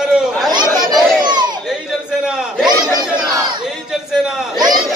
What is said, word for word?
Jai Janasena Jai Janasena Jai Janasena